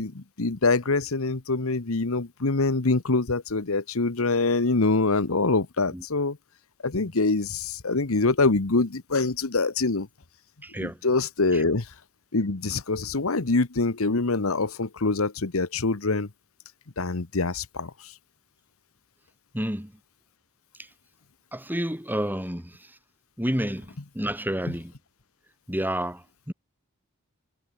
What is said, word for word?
be digressing into maybe you know women being closer to their children, you know, and all of that. So I think is I think it's better we go deeper into that, you know, Yeah. just uh, maybe discuss it. So why do you think uh, women are often closer to their children than their spouse? Hmm. I feel um, women naturally they are